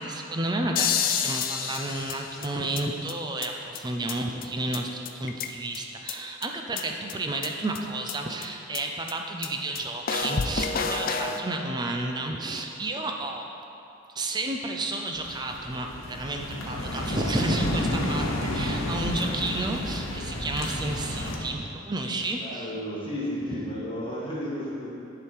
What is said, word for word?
Secondo me magari possiamo parlarne in un altro momento e approfondiamo un pochino i nostri punti di vista. Anche perché tu prima hai detto una cosa, e hai parlato di videogiochi, volevo farti una domanda. Io ho sempre solo giocato, ma veramente parlo da su questa parte, a un giochino che si chiama SimCity. Lo conosci?